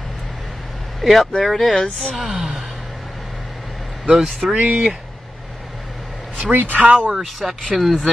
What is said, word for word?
Yep, there it is. Those three, three tower sections there.